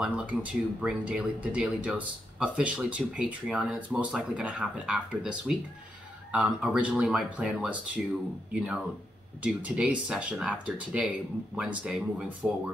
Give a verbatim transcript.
I'm looking to bring daily the Daily Dose officially to Patreon, and it's most likely going to happen after this week. Um, originally, my plan was to, you know, do today's session after today, Wednesday, moving forward.